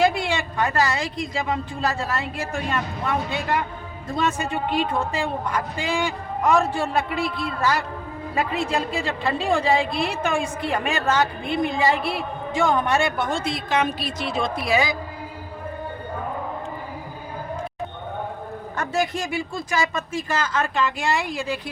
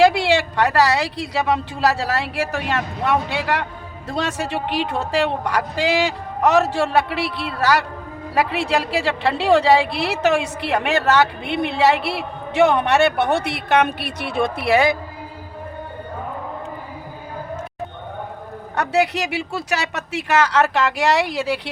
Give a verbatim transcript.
ये भी एक फायदा है कि जब हम चूल्हा जलाएंगे तो यहाँ धुआं उठेगा, धुआं से जो कीट होते हैं वो भागते हैं, और जो लकड़ी की राख लकड़ी जल के जब ठंडी हो जाएगी तो इसकी हमें राख भी मिल जाएगी, जो हमारे बहुत ही काम की चीज होती है। अब देखिए बिल्कुल चाय पत्ती का अर्क आ गया है, ये देखिए